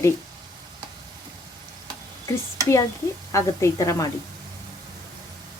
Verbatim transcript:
ಕ್ರಿಸ್ಪಿಯಾಗಿ ಆಗುತ್ತೆ ಈ ಥರ ಮಾಡಿ.